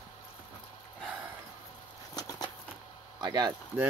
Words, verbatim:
I got this.